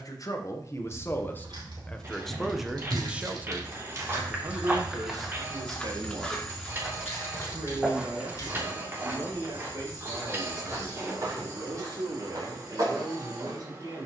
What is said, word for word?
After trouble, he was solaced. After exposure, he was sheltered. After hunger and thirst, he was fed and watered. And uh, yeah, we don't need our face value, so to speak. It rose to a well, and those who once began